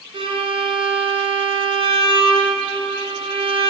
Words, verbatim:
(no speech)